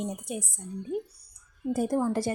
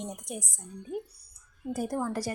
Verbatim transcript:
నేనైతే చేస్తానండి. ఇంకైతే వంట